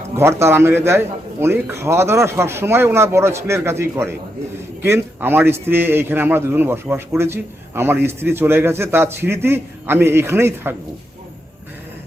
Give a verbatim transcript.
ঘর তারা মেরে দেয়। উনি খাওয়া দাওয়া সবসময় ওনার বড় ছেলের কাছেই করে। কিন্তু আমার স্ত্রী এইখানে আমরা দুজন বসবাস করেছি, আমার স্ত্রী চলে গেছে, তার স্মৃতি আমি এখানেই থাকবো।